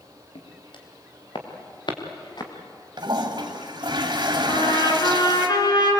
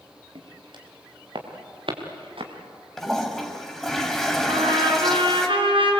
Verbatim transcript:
(no speech)